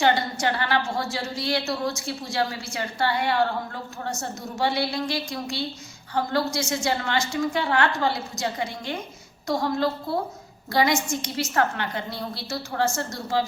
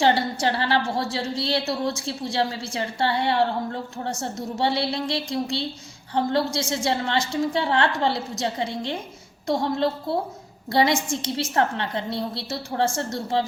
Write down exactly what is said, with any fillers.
चढ़ चढ़ाना बहुत ज़रूरी है, तो रोज़ की पूजा में भी चढ़ता है। और हम लोग थोड़ा सा दुर्वा ले लेंगे, क्योंकि हम लोग जैसे जन्माष्टमी का रात वाले पूजा करेंगे तो हम लोग को गणेश जी की भी स्थापना करनी होगी, तो थोड़ा सा दुर्वा